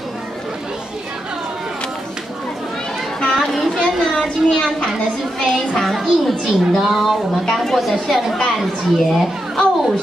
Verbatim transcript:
好，云轩呢，今天要弹的是非常应景的哦，我们刚过的圣诞节哦。